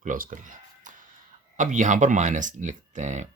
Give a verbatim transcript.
Close कर दिया। अब यहाँ पर माइनस लिखते हैं,